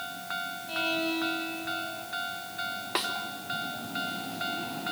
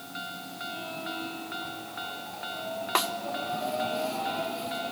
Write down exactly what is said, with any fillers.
(no speech)